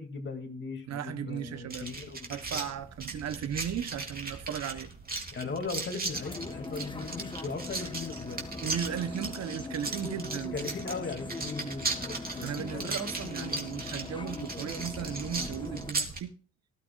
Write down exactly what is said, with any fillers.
جيب اجيب نيش انا هجيب نيش يا شباب، هدفع خمسين ألف جنيه نيش عشان اتفرج عليه. يعني هو لو كلف من عليه لو كلف الاثنين مكلفين جدا، مكلفين قوي يعني. انا بالنسبه لي اصلا يعني مش هتجوز بطريقه مثلا انهم يجوزوا يكون نفسي،